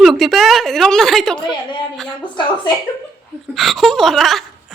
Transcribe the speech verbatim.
Lục tiếp á, rong này tao. Hông bỏ ra.